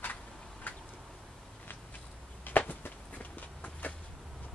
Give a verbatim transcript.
(no speech)